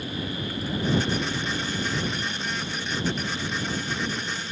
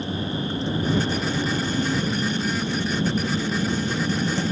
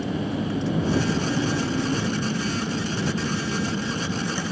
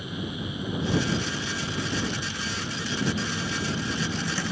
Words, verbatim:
(no speech)